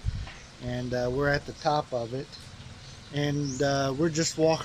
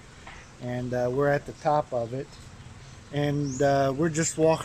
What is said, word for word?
and uh, we're at the top of it, and uh, we're just walking